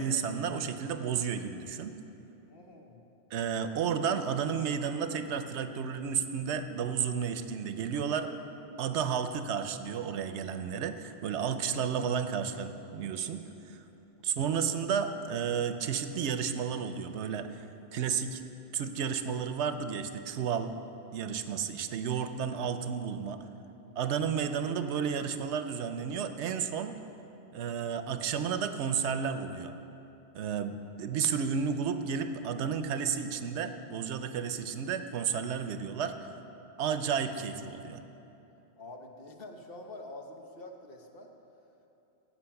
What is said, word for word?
insanlar o şekilde bozuyor gibi düşün. Ee, oradan adanın meydanına tekrar traktörlerin üstünde davul zurna eşliğinde geliyorlar. Ada halkı karşılıyor oraya gelenlere. Böyle alkışlarla falan karşılanıyorsun. Sonrasında e, çeşitli yarışmalar oluyor. Böyle klasik Türk yarışmaları vardır ya, işte çuval yarışması, işte yoğurttan altın bulma. Adanın meydanında böyle yarışmalar düzenleniyor. En son e, akşamına da konserler oluyor. E, bir sürü ünlü grup gelip adanın kalesi içinde, Bozcaada Kalesi içinde konserler veriyorlar. Acayip keyifli oluyor. Abi yani şu an var ağzım suyu aktı resmen.